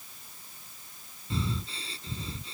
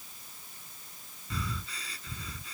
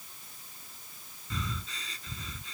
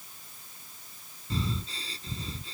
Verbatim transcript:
(no speech)